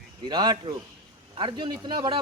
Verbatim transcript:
विराट रूप। अर्जुन इतना बड़ा